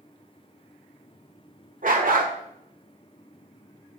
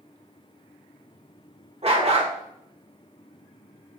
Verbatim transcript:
(no speech)